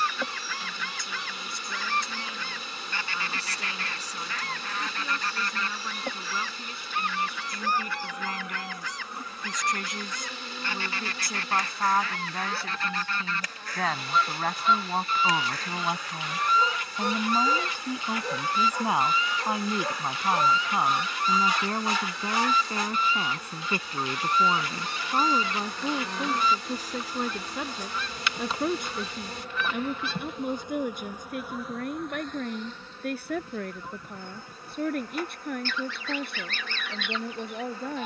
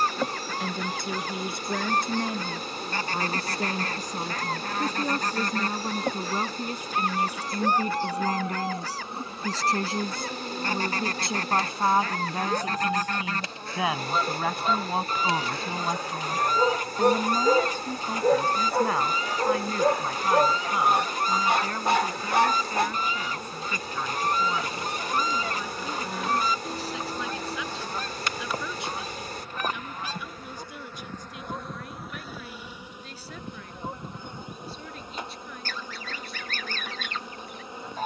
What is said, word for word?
and until he is grown to manhood, I will stand beside him. Theseus was now one of the wealthiest and most envied of landowners. His treasures were richer by far than those of any king. Then the rattle walked over to the left hand, and the moment he opened his mouth, I knew that my time had come, and that there was a very fair chance of victory before me. Followed by four kings of his six-legged subjects, approached the heap, and with the utmost diligence, taking grain by grain, they separated the pod, sorting each kind for its parcel, and when it was all done,